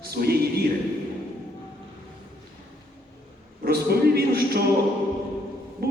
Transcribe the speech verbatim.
своєї віри. Розповів він, що